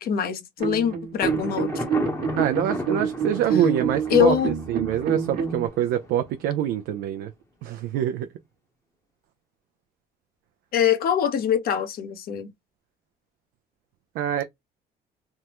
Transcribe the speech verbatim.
que mais? Tu lembra alguma outra? Ah, eu não acho, eu não acho que seja ruim, é mais Eu... pop, assim, mas não é só porque uma coisa é pop que é ruim também, né? É, qual outra de metal, assim, você... Ah,